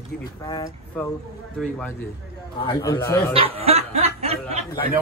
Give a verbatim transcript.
Give me five, four, three, watch this. I, I, I, I, I, I, I, I, I,